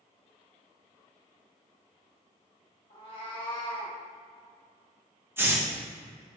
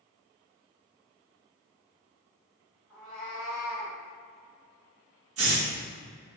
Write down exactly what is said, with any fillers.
(no speech)